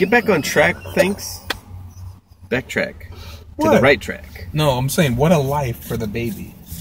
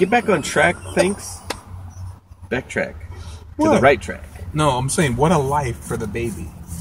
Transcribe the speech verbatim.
Get back on track, thanks. Backtrack. To what? The right track. No, I'm saying what a life for the baby.